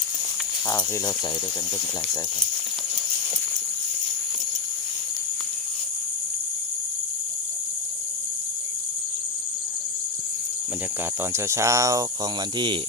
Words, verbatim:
ข้าวที่เราใส่ด้วยกันก็มีหลายสายพันธุ์บรรยากาศตอนเช้าๆของวันที่